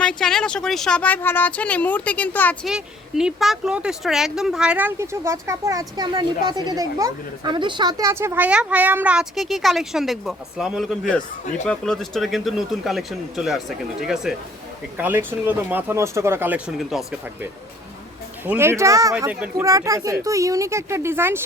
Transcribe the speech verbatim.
My channel, আশা করি সবাই ভালো আছেন। এই মুহূর্তে কিন্তু আছি নিপা ক্লথ স্টোরে, একদম ভাইরাল কিছু গজ কাপড় আজকে আমরা নিপা থেকে দেখব। আমাদের সাথে আছে ভাইয়া। ভাইয়া, আমরা আজকে কি কালেকশন দেখব? আসসালামু আলাইকুম ভিউয়ার্স, নিপা ক্লথ স্টোরে কিন্তু নতুন কালেকশন চলে আসছে কিন্তু, ঠিক আছে? এই কালেকশনগুলো তো মাথা নষ্ট করা কালেকশন কিন্তু আজকে থাকবে। ফুল ভিডিওটা সবাই দেখবেন, পুরোটা কিন্তু ইউনিক একটা ডিজাইন,